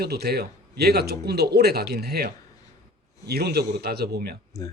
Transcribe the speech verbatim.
해도 돼요. 얘가 음. 조금 더 오래 가긴 해요. 이론적으로 따져보면. 네.